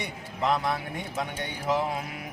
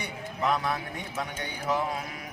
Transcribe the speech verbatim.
वामांगनी बन गई हो।